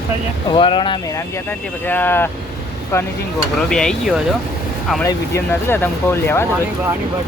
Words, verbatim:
વરોણા મેળામાં જતા તે પછી કનીસિંગ ઘોઘરો બી આવી ગયો હતો. હમણાં વિડીયો નથી લેતા હું કહું લેવા દો.